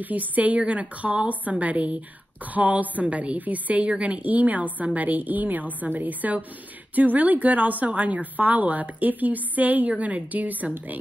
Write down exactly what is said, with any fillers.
If you say you're going to call somebody, call somebody. If you say you're going to email somebody, email somebody. So do really good also on your follow-up if you say you're going to do something.